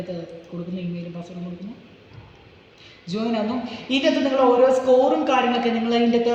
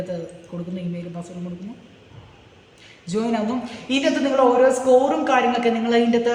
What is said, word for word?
കൊടുക്കുന്ന email password കൊടുക്കുന്നു, join ആകുന്നു. ഇതിൻ്റെ അകത്ത് നിങ്ങൾ ഓരോ സ്കോറും കാര്യങ്ങളൊക്കെ നിങ്ങൾ അതിൻ്റെ അകത്ത്